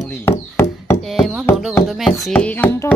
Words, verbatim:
đi em mất luôn đâu có tôi mẹ xí trong đó